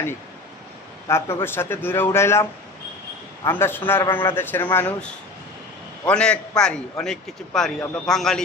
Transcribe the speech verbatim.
আপনাদের সাথে দূরে উড়াইলাম। আমরা সোনার বাংলাদেশের মানুষ, অনেক পারি, অনেক কিছু পারি আমরা বাঙালি।